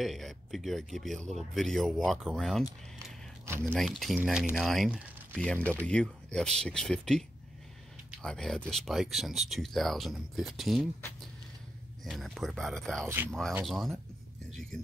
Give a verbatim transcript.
Hey, I figure I'd give you a little video walk around on the nineteen ninety-nine B M W F six fifty. I've had this bike since two thousand fifteen and I put about a thousand miles on it, as you can